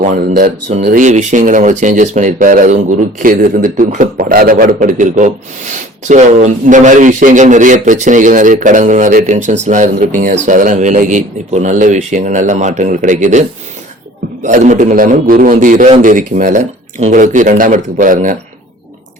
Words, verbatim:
பகவான் இருந்தார். ஸோ நிறைய விஷயங்களை அவங்க சேஞ்சஸ் பண்ணியிருப்பார். அதுவும் குருக்கு எது இருந்துட்டு கூட படாத பாடு படுத்திருக்கோம். ஸோ இந்த மாதிரி விஷயங்கள், நிறைய பிரச்சனைகள், நிறைய கடன்கள், நிறைய டென்ஷன்ஸ்லாம் இருந்திருப்பீங்க. ஸோ அதெல்லாம் விலகி இப்போ நல்ல விஷயங்கள், நல்ல மாற்றங்கள் கிடைக்கிது. அது மட்டும் இல்லாமல் குரு வந்து இருபதாம் தேதிக்கு மேலே உங்களுக்கு இரண்டாம் இடத்துக்கு போறாருங்க.